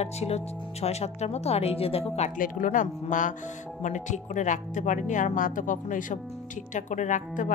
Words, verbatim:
ছিল ছয় সাতটার মতো। আর এই যে দেখো কাটলেটগুলো না মা মানে ঠিক করে রাখতে পারেনি, আর মা তো কখনো এইসব ঠিকঠাক করে রাখতে পারে